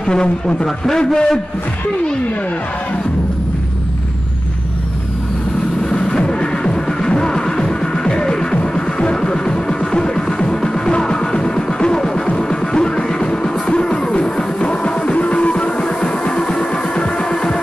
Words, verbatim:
Stellung unserer Kreise Ziele.